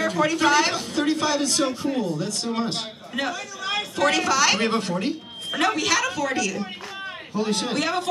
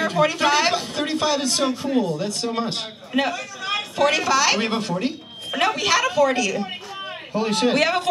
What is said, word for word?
forty-five? thirty-five is so cool. That's so much. No. forty-five? Do we have a forty? No, we had a forty. Holy shit. We have a forty.